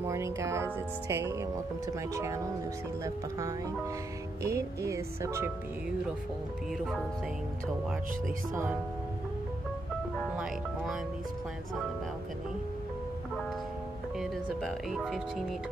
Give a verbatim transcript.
Morning guys, it's Tay and welcome to my channel, Nusi Left Behind. It is such a beautiful, beautiful thing to watch the sun light on these plants on the balcony. It is about eight fifteen, eight